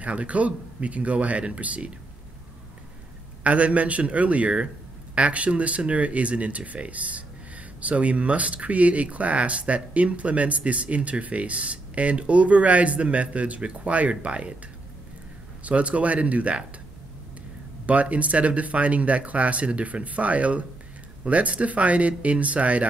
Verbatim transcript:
valid code, we can go ahead and proceed. As I mentioned earlier, Action Listener is an interface. So we must create a class that implements this interface and overrides the methods required by it. So let's go ahead and do that. But instead of defining that class in a different file, let's define it inside